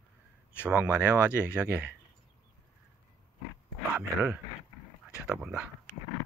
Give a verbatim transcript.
주먹만 해요. 아직 저게 화면을 쳐다본다.